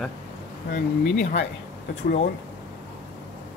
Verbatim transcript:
En mini-haj, der tuller rundt.